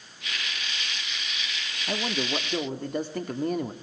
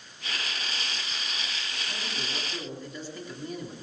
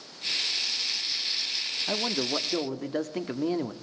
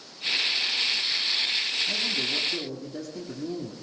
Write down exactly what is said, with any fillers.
I wonder what Joe really does think of me anyway.